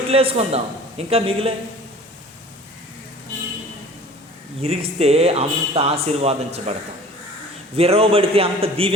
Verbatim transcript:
ఇట్లు వేసుకుందాం, ఇంకా మిగిలే ఇరిగిస్తే అంత ఆశీర్వాదించబడతాం, విరవబడితే అంత దీవె